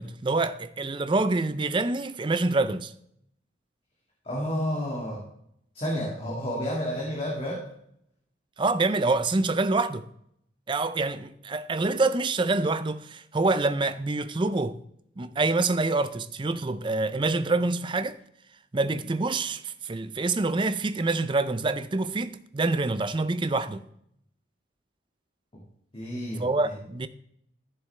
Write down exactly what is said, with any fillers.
اللي هو الراجل اللي بيغني في Imagine Dragons. اه ثانية، هو هو بيعمل اغاني بقى براب؟ اه بيعمل، هو اصلا شغال لوحده. يعني يعني اغلبيه الوقت مش شغال لوحده. هو لما بيطلبوا اي مثلا اي ارتست يطلب ايماجين دراجونز في حاجه، ما بيكتبوش في ال- في اسم الاغنيه فيت ايماجين دراجونز، لا بيكتبوا فيت دان رينولد عشان هو بيجي لوحده. اوكي فهو اوكي.